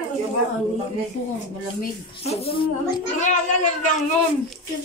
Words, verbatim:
Malamig. Kaya lalagyan nun.